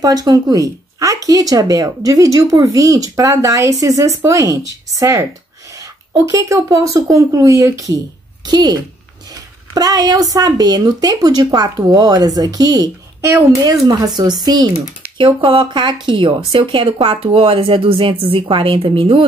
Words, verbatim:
pode concluir. Aqui, tia Bel, dividiu por vinte para dar esses expoentes, certo? O que que eu posso concluir aqui? Que, para eu saber, no tempo de quatro horas aqui, é o mesmo raciocínio que eu colocar aqui, ó. Se eu quero quatro horas, é duzentos e quarenta minutos.